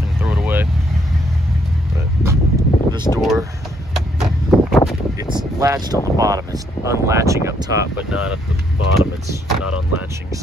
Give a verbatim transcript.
and throw it away. But this door, it's latched on the bottom. It's unlatching up top, but not at the bottom. It's not unlatching.